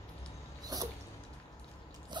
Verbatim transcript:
(no speech)